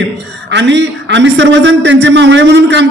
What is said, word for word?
आणि आम्ही सर्वजण त्यांचे मावळे म्हणून काम